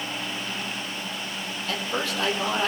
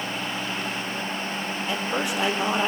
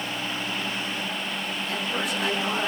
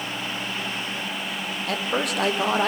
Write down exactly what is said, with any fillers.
At first I thought